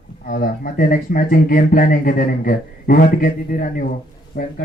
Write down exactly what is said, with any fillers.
ಹೌದಾ? ಮತ್ತೆ next matching game plan ಹೆಂಗಿದೆ ನಿಮ್ಗೆ? ಇವತ್ತು ಗೆದ್ದಿದ್ದೀರಾ ನೀವು,